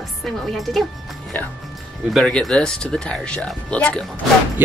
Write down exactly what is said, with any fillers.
than what we had to do. Yeah. We better get this to the tire shop. Let's yep. go.